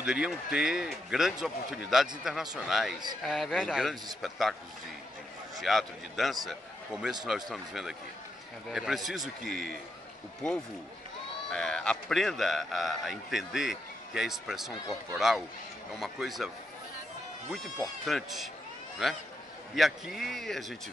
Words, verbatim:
Poderiam ter grandes oportunidades internacionais, é verdade, em grandes espetáculos de, de teatro, de dança, como esse que nós estamos vendo aqui. É, é preciso que o povo é, aprenda a, a entender que a expressão corporal é uma coisa muito importante, né? E aqui a gente